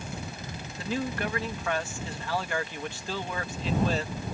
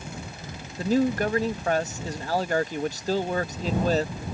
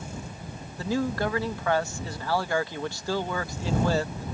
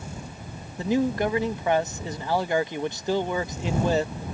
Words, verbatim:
The new governing press is an oligarchy which still works in with